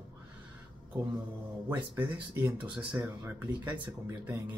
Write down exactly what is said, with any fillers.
como huéspedes y entonces se replica y se convierte en